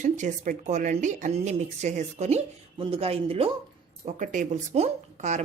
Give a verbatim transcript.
చేసి పెట్టుకోవాలండి. అన్నీ మిక్స్ చేసేసుకొని ముందుగా ఇందులో ఒక టేబుల్ స్పూన్ కారం